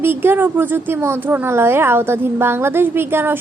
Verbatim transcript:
বিজ্ঞান ও প্রযুক্তি মন্ত্রণালয়ের আওতাধীন বাংলাদেশ বিজ্ঞান ও